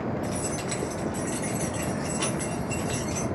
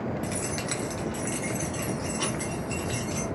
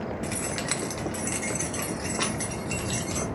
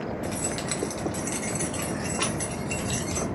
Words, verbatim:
(no speech)